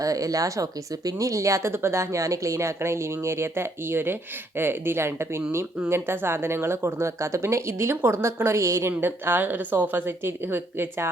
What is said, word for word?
എല്ലാ ഷോക്കേസും. പിന്നെ ഇല്ലാത്തത് ഇപ്പോൾ ദാ ഞാൻ ക്ലീൻ ആക്കണ ലിവിങ് ഏരിയത്തെ ഈ ഒരു ഇതിലാണ് കേട്ടോ. പിന്നെയും ഇങ്ങനത്തെ സാധനങ്ങൾ കൊടുന്ന് വെക്കാത്ത. പിന്നെ ഇതിലും കൊടുന്ന് വെക്കണ ഒരു ഏരിയ ഉണ്ട്. ആ ഒരു സോഫ സെറ്റ് വെച്ച